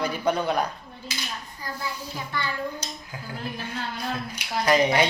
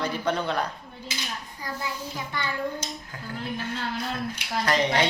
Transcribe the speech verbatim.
สวัสดีป้าลุงกันละสวัสดีค่ะสวัสดีค่ะป้าลุงทำลิงน้ำหนักนั่นให้